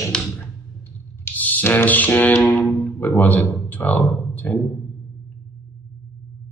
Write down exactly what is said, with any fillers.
Session, what was it, twelve, ten?